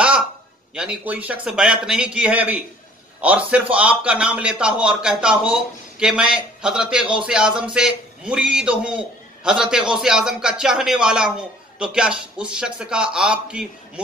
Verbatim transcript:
यानी कोई शख्स बैअत नहीं की है अभी और सिर्फ आपका नाम लेता हो और कहता हो कि मैं हजरत गौसे आजम से मुरीद हूं, हजरत गौसे आजम का चाहने वाला हूं, तो क्या उस शख्स का आपकी